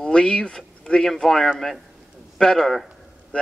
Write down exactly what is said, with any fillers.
leave the environment better